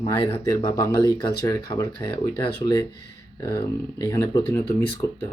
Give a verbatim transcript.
মায়ের হাতের বা বাঙালি কালচারের খাবার খায়, ওইটা আসলে এখানে প্রতিনিয়ত মিস করতে হয়।